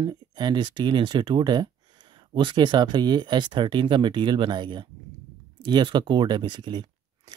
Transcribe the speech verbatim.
And steel institute है, उसके हिसाब से ये एच थर्टीन का मटेरियल बनाया गया। ये उसका कोड है बेसिकली।